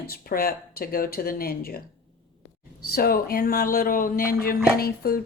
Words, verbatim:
prep to go to the Ninja. So in my little Ninja mini food